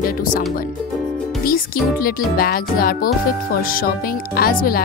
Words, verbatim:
to someone. These cute little bags are perfect for shopping as well